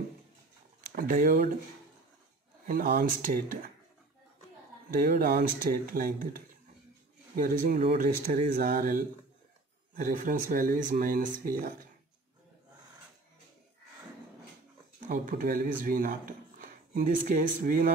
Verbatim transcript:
diode in on state, diode on state like that. We are using load resistor is R L, the reference value is minus V R, output value is V zero. In this case V zero